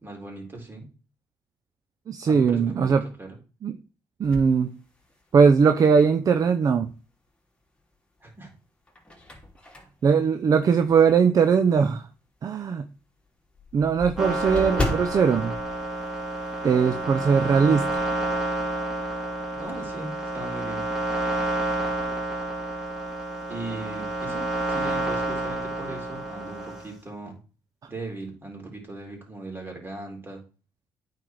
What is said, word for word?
Más bonito, sí. Sí, A mí me parece muy o sea, bonito, claro. mm, pues lo que hay en internet, no. Lo, lo que se puede ver en internet, no. No, no es por ser grosero, es por ser realista. No, sí, está muy bien. Y, y sí, sí, entonces justamente por eso ando un poquito débil, ando un poquito débil como de la garganta.